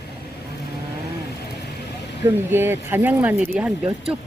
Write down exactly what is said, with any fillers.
아, 그럼 이게 단양 마늘이 한 몇 쪽